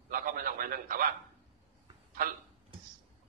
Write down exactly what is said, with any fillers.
เราก็ไม่ต้องไปนั่งแต่ว่า